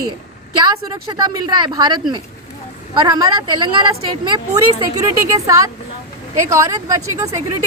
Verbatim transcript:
क्या सुरक्षिता मिल रहा है भारत में, और हमारा तेलंगाना स्टेट में पूरी सिक्योरिटी के साथ एक औरत बच्ची को सिक्योरिटी